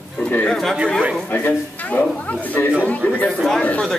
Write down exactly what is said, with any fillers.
Okay, time for you. I guess, well, it's the case. It's time for the